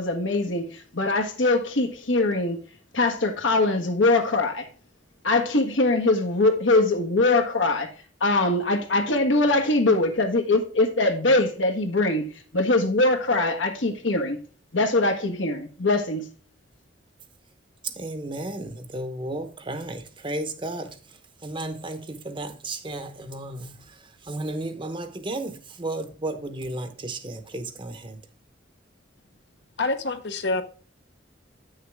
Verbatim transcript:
amazing, but I still keep hearing Pastor Collins' war cry. I keep hearing his his war cry. Um, I, I can't do it like he do it because it, it, it's that bass that he brings, but his war cry I keep hearing. That's what I keep hearing. Blessings. Amen. The war cry. Praise God. Amen. Thank you for that share, Yvonne. I'm going to mute my mic again. What, what would you like to share? Please go ahead. I just want to share